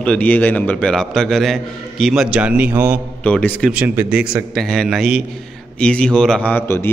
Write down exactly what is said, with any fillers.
तो दिए गए नंबर पर रब्ता करें। कीमत जाननी हो तो डिस्क्रिप्शन पे देख सकते हैं, नहीं ईजी हो रहा तो दिए